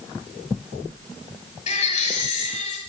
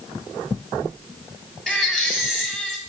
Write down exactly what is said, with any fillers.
(no speech)